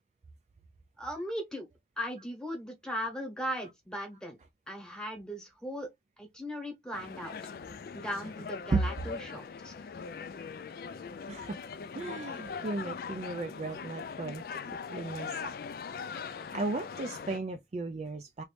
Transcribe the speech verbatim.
Uh, me too. I devoured the travel guides back then. I had this whole itinerary planned out, down to the gelato shops. You're making me regret my plans to Venice. I went to Spain a few years back.